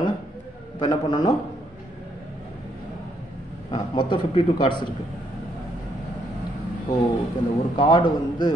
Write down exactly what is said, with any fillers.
இப்போ என்ன பண்ணணும், மொத்தம் ஃபிஃப்டி டூ கார்ட்ஸ் இருக்குது. ஸோ இந்த ஒரு கார்டு வந்து